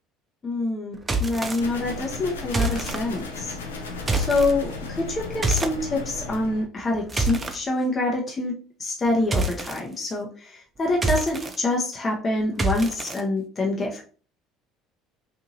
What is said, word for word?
Mm, yeah, you know, that does make a lot of sense. So, could you give some tips on how to keep showing gratitude steady over time so that it doesn't just happen once and then get.